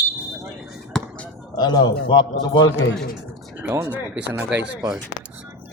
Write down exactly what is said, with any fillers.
Hello, back to the ball cage. Yun, umpisa na guys, part.